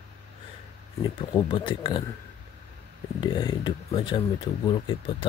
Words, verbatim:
Ini perubatikan dia hidup macam itu gul ke peta